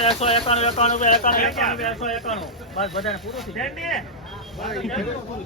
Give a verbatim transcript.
એકસો એકાણું એકાણું એકાણું એકાણું એકસો એકાણું બસ બધાને પૂરું થઈ